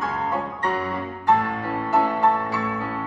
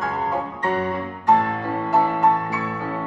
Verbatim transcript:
(no speech)